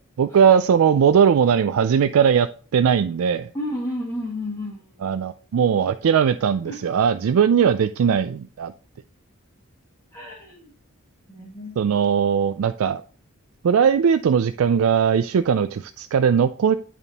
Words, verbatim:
僕はその戻るも何も初めからやってないんで、うんうんうんうんあの、もう諦めたんですよ。あ、自分にはできないなって。うん。その、なんか、プライベートの時間がいっしゅうかんのうちふつかで残っ